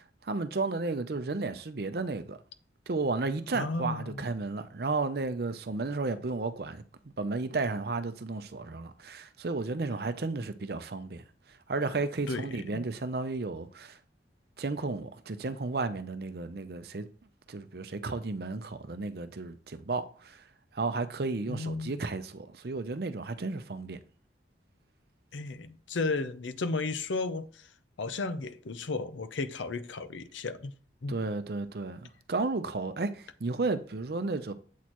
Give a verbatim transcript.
他们装的那个就是人脸识别的那个，就我往那一站，哗就啊，开门了。然后那个锁门的时候也不用我管，把门一带上，哗就自动锁上了。所以我觉得那种还真的是比较方便，而且还可以从里边对，就相当于有监控我，就监控外面的那个那个谁，就是比如谁靠近门口的那个就是警报，然后还可以用手机嗯，开锁，所以我觉得那种还真是方便。哎，这你这么一说，我好像也不错，我可以考虑考虑一下。嗯，对对对，刚入口，哎，你会比如说那种。